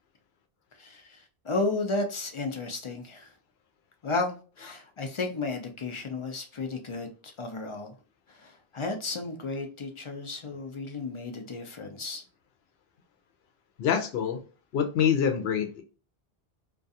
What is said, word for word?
Oh, that's interesting. Well, I think my education was pretty good overall. I had some great teachers who really made a difference. That's cool. What made them great?